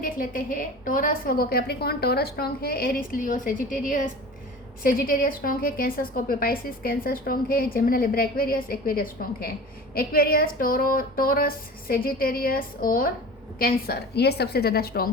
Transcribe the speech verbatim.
देख लेते हैं Taurus Virgo Capricorn. Taurus strong है, Aries Leo Sagittarius Sagittarius strong है, cancer Scorpio Pisces cancer strong है, Gemini Libra Aquarius Aquarius strong है। एक्वेरियस, टोरो टॉरस, सेजिटेरियस और कैंसर ये सबसे ज़्यादा स्ट्रॉन्ग